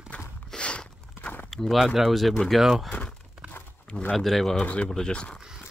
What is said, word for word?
I'm glad that I was able to go. I'm glad that I was able to just